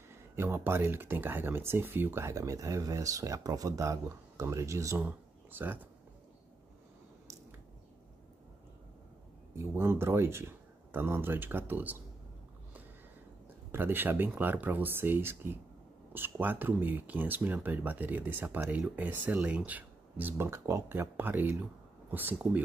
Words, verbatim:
É um aparelho que tem carregamento sem fio, carregamento reverso, é a prova d'água, câmera de zoom, certo? E o Android, tá no Android quatorze. Para deixar bem claro para vocês que os quatro mil e quinhentos miliampères-hora de bateria desse aparelho é excelente, desbanca qualquer aparelho com cinco mil.